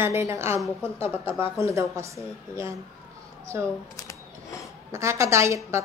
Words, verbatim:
Nanay ng amo ko, taba-taba ko na daw kasi. Yan. So, nakaka-diet ba